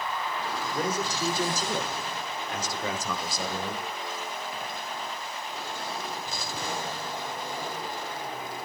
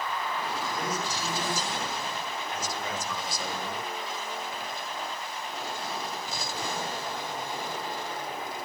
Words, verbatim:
What is it to be a genteel? Asked Grasshopper suddenly.